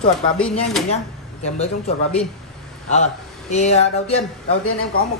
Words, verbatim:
chuột và pin nhé anh chị nhá, kèm với chống chuột và pin. À, thì đầu tiên đầu tiên em có một